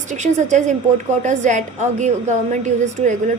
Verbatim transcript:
Restrictions such as import quotas that a government uses to regulate